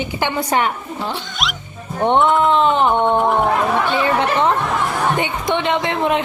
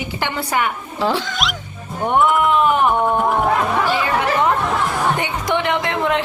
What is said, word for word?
Kita mo sa... Oh. Oh. Oh. Clear ba to? Take two daw, be.